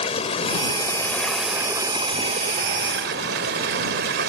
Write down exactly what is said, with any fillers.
(no speech)